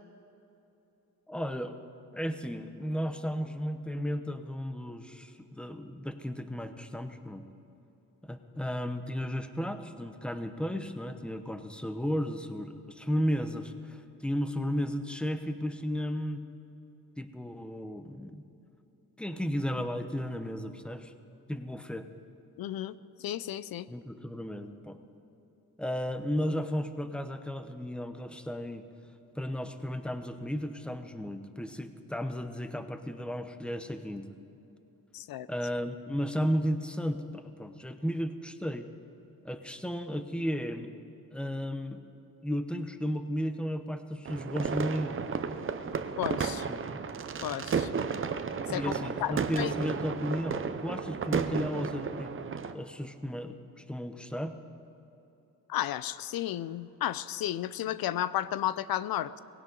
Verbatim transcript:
Olha, é assim, nós estamos muito em menta de um dos da, da quinta que mais gostamos, pronto. Ahm, tinha os dois pratos, tanto carne e peixe, não é? Tinha a corte de sabores, a sobre- as sobremesas. Tinha uma sobremesa de chefe e depois tinha hum, tipo. Quem, quem quiser vai lá e tira na mesa, percebes? Tipo buffet, Uhum. Sim, sim, sim. muita sobremesa. Pronto. Ah, nós já fomos por acaso àquela reunião que eles têm para nós experimentarmos a comida, gostámos muito, por isso é que estamos a dizer que à partida vamos escolher esta quinta. Certo. Ah, mas está muito interessante, pá, pronto, a comida que gostei. A questão aqui é, hum, eu tenho que escolher uma comida que a maior parte das pessoas gostam e não encontro. Pois, pois. Isso é E assim, complicado. eu queria saber a tua opinião. Tu achas que o bacalhau ao Zé de Pico as pessoas come- costumam gostar? Ah, acho que sim, acho que sim. Ainda por cima que é, a maior parte da malta é cá do norte.